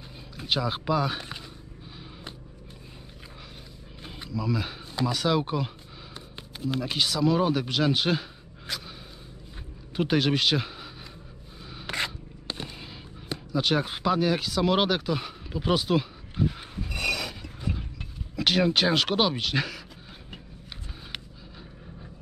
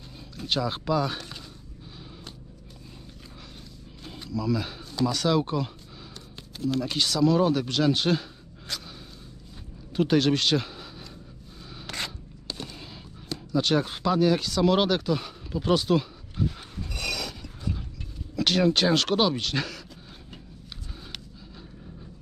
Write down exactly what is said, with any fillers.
ciach pach. Mamy masełko. Nam jakiś samorodek brzęczy. Tutaj żebyście... Znaczy jak wpadnie jakiś samorodek, to po prostu ciężko dobić, nie?